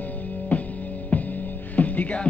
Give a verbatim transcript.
You got